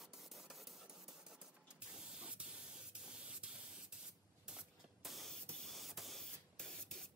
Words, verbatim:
(no speech)